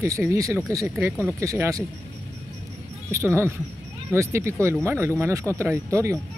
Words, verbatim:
que se dice, lo que se cree con lo que se hace. Esto no, no es típico del humano, el humano es contradictorio.